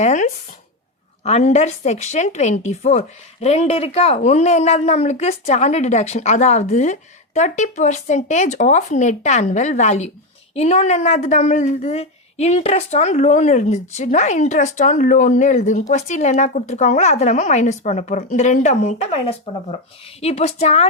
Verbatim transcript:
Under section twenty four ரெண்டு இருக்கா. ஒன்று என்னது நம்மளுக்கு ஸ்டாண்டர்ட் டிடக்ஷன், அதாவது thirty percentage of net annual value. இன்னொன்று என்னது நம்மளது இன்ட்ரெஸ்ட் ஆன் லோன் இருந்துச்சுன்னா இன்ட்ரெஸ்ட் ஆன் லோன்னு எழுதுங்க. கொஸ்டினில் என்ன கொடுத்துருக்காங்களோ அதை நம்ம மைனஸ் பண்ண போகிறோம். இந்த ரெண்டு அமௌண்ட்டை மைனஸ் பண்ண போகிறோம். இப்போ ஸ்டாண்ட்